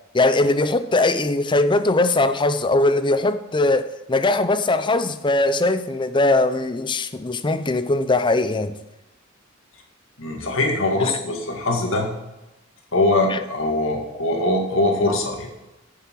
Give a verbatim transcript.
يعني اللي بيحط اي خيبته بس على الحظ، او اللي بيحط نجاحه بس على الحظ، فشايف ان ده مش مش ممكن يكون ده حقيقي يعني. مم، صحيح. هو بص بص الحظ ده هو هو هو هو, هو فرصة.